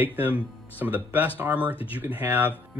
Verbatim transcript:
Make them some of the best armor that you can have.